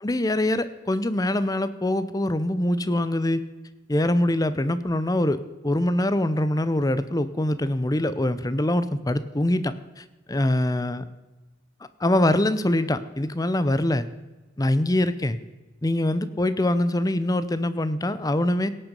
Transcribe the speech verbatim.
அப்படியே ஏற ஏற கொஞ்சம் மேல மேல போக போக ரொம்ப மூச்சு வாங்குது. ஏற முடியல. அப்புறம் என்ன பண்ணோம்னா, ஒரு 1 மணி நேரம், ஒன்றரை மணி நேரம் ஒரு இடத்துல உட்காந்துட்டேங்க. முடியல. ஒ என் ஃப்ரெண்டெல்லாம் ஒருத்தன் படுத்து தூங்கிட்டான். ஆ அவன் வரலன்னு சொல்லிட்டான். இதுக்கு மேல நான் வரல. நான் இங்கேயே இருக்கேன். நீங்க வந்து போயிட்டு வாங்கன்னு சொன்னேன். இன்னொருத்தன் என்ன பண்ணிட்டான், அவனுமே